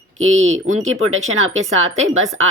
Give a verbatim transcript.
कि उनकी प्रोटेक्शन आपके साथ है, बस